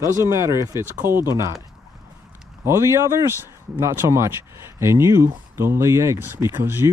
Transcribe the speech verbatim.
Doesn't matter if it's cold or not. All the others, not so much. And you don't lay eggs because you